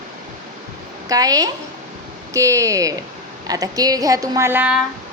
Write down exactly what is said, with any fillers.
काय आहे? केळ. आता केळ घ्या तुम्हाला.